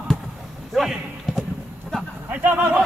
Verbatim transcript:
海下马